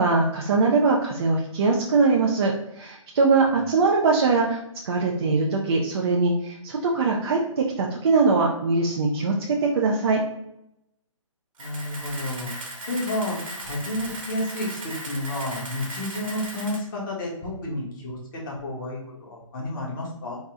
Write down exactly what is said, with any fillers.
が重なれば風邪をひきやすくなります。人が集まる場所や疲れているとき、それに外から帰ってきたときなどはウイルスに気をつけてください。なるほど。では、風邪をひきやすい季節には、日常の過ごし方で特に気をつけた方がいいことは他にもありますか？